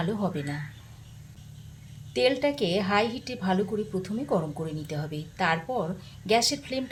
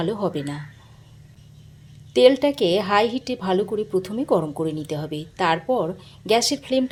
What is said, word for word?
ভালো হবে না। তেলটাকে হাই হিটে ভালো করে প্রথমে গরম করে নিতে হবে। তারপর গ্যাসের ফ্লেম